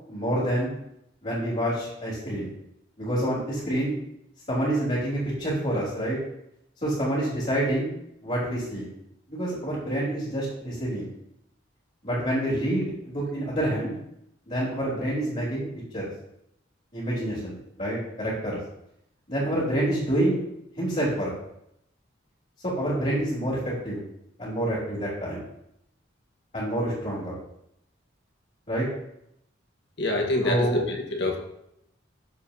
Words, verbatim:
more than when we watch a screen, because on screen someone is making a picture for us, right? So someone is deciding what we see, because our brain is just receiving. But when we read book in other hand, then our brain is making pictures, imagination, right, characters. Then our brain is doing himself work. So our brain is more effective and more active that time and more stronger, right? Yeah, I think that is the So benefit of